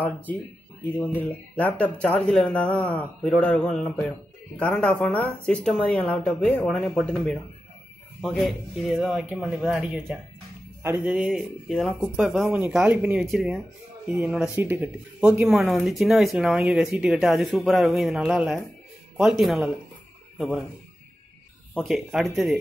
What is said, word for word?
Charge இது வந்து laptop சார்ஜில் இருந்தால் தான் உயிரோட இருக்கும், இல்லைன்னா போயிடும். கரண்ட் ஆஃப் ஆனால் சிஸ்டம் மாதிரி என் லேப்டாப்பு உடனே பட்டுன்னு போயிடும். ஓகே, இது ஏதோ வைக்கும் பண்ணி இப்போ தான் அடிக்க வச்சேன். அடுத்தது இதெல்லாம் குப்பை இப்போ தான் கொஞ்சம் காலி பண்ணி வச்சுருக்கேன். இது என்னோடய சீட்டு கட்டு. போக்கிமான் வந்து சின்ன வயசில் நான் வாங்கியிருக்கேன் சீட்டு கட்டு, அது சூப்பராக இருக்கும். இது நல்லா இல்லை, குவாலிட்டி நல்லா இல்லை. இதை பாருங்கள். ஓகே, அடுத்தது